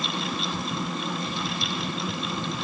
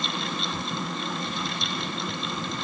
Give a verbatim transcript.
(no speech)